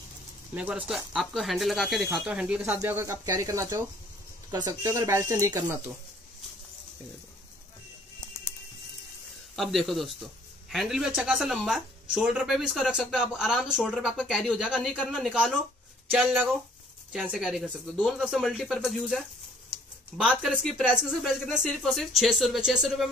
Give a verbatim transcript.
मैं एक बार उसको आपको हैंडल लगा के दिखाता हूँ। हैंडल के साथ भी अगर आप कैरी करना चाहो तो कर सकते हो, अगर बेल्ट से नहीं करना तो। अब देखो दोस्तों, हैंडल भी अच्छा खासा लंबा है, शोल्डर पे भी इसको रख सकते हो आप आराम से, शोल्डर पे आपका कैरी हो जाएगा। नहीं करना, निकालो, चैन लगाओ, चैन से कैरी कर सकते हो। दोनों तरफ से मल्टीपर्पज यूज है। बात करें इसकी प्राइस की, प्राइस कितना, सिर्फ और सिर्फ छह सौ रुपए छह सौ रुपए